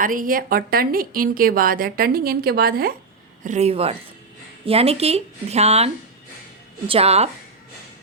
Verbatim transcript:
आ रही है और टर्निंग इन के बाद है, टर्निंग इन के बाद है रिवर्स, यानी कि ध्यान, जाप,